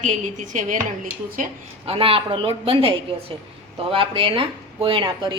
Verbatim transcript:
લઈ લીધી છે, વેલણ લીધું છે અને આપણો લોટ બંધાઈ ગયો છે. તો હવે આપણે એના ગોયણા કરી